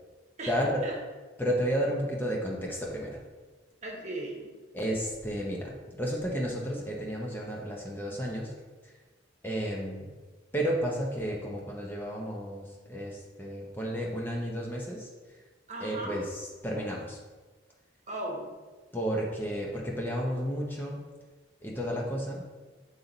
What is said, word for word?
Claro, pero te voy a dar un poquito de contexto primero. Ok. Este, mira, resulta que nosotros eh, teníamos ya una relación de dos años, em, pero pasa que como cuando llevábamos, este, ponle un año y dos meses, eh, Ajá. pues terminamos. Oh. Porque, porque peleábamos mucho y toda la cosa.